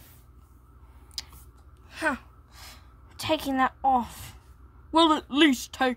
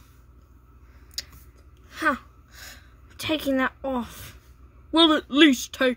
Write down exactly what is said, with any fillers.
Huh. Taking that off will at least take